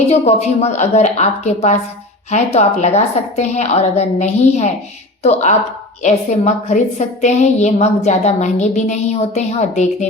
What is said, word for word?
जो coffee mug अगर आपके पास है तो आप लगा सकते हैं, और अगर नहीं है तो आप ऐसे मग खरीद सकते हैं। ये मग ज़्यादा महंगे भी नहीं होते हैं और देखने